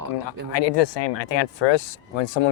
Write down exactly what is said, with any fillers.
I did the same. I think at first when someone